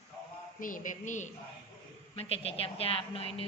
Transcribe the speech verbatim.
นี่แบบนี้มันก็จะหยาบๆหน่อยนึง